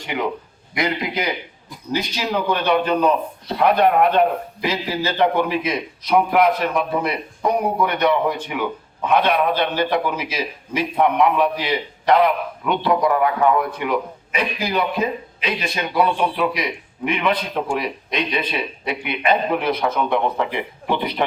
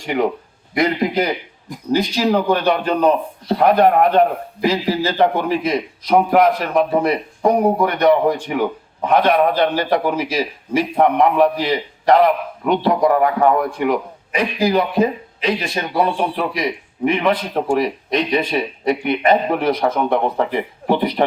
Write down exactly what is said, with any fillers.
ছিল। বিএনপিকে নিশ্চিহ্ন করে দেওয়ার জন্য হাজার হাজার বিএনপির নেতা কর্মীকে সন্ত্রাসের মাধ্যমে পঙ্গু করে দেওয়া হয়েছিল। হাজার হাজার নেতা কর্মীকে মিথ্যা মামলা দিয়ে কারারুদ্ধ করা রাখা হয়েছিল। একটি লক্ষ্যে এই দেশের গণতন্ত্রকে নির্বাসিত করে এই দেশে একটি একদলীয় শাসন ব্যবস্থাকে প্রতিষ্ঠা